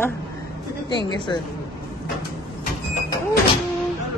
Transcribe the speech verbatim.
thing is a